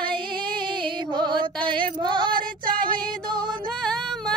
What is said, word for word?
होतै भोर चाही दूध